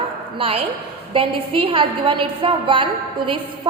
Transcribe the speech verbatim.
nine. Then this C has given it's a one to this